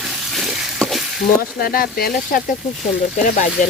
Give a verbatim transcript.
মশলাটা তেলের সাথে খুব সুন্দর করে ভাজা